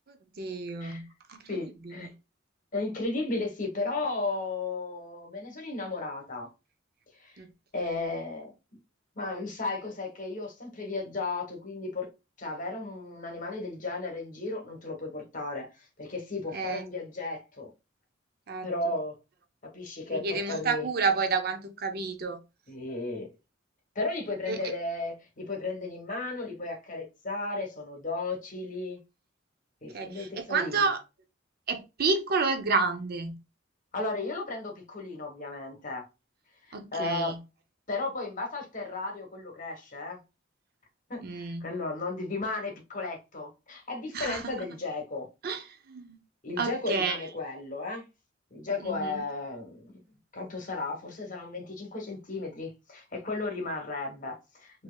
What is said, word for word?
Oddio, Sì, incredibile. è incredibile, sì, però me ne sono innamorata. Ok. Eh, ma sai cos'è che io ho sempre viaggiato, quindi por- cioè, avere un, un animale del genere in giro non te lo puoi portare, perché sì, può fare un Eh, viaggetto, esatto. però capisci che Richiede molta portarli... cura poi da quanto ho capito. Sì. Però li puoi E, e- prendere, li puoi prendere in mano, li puoi accarezzare, sono docili, sì, ok. sono E sono quanto liberi. è piccolo e grande? Allora, io lo prendo piccolino, ovviamente, Ok. eh, però poi in base al terrario quello cresce, eh? Mm. Quello non ti rimane piccoletto, a differenza del geco. Il geco Ok. rimane quello, eh? Il geco Mhm. è... quanto sarà? Forse sarà un venticinque centimetri e quello rimarrebbe.